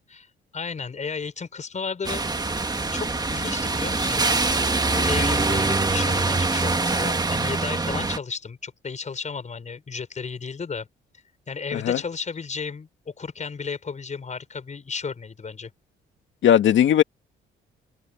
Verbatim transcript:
Aynen, A I eğitim kısmı vardı ve çok ilginçti, biliyor musun? Sevdiğim bir bölümdü şu an açmış olması. Ben yedi ay falan çalıştım. Çok da iyi çalışamadım, hani ücretleri iyi değildi de. Yani evde Aha. çalışabileceğim, okurken bile yapabileceğim harika bir iş örneğiydi bence. Ya dediğin gibi